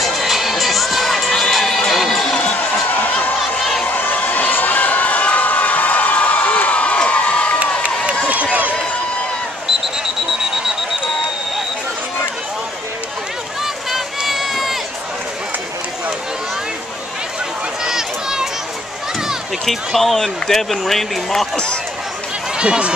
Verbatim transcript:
They keep calling Deb and Randy Moss.